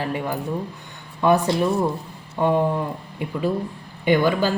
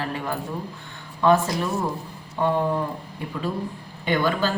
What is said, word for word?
అండి వాళ్ళు అసలు ఇప్పుడు ఎవరు బంధు